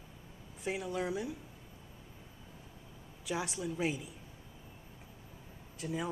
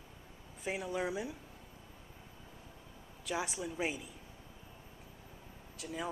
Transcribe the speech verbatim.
Faina Lerman, Jocelyn Rainey, Janelle